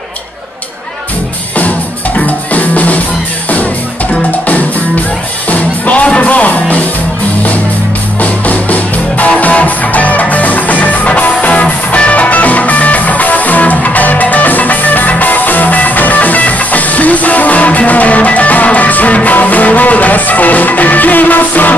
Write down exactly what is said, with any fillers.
Less for the king of some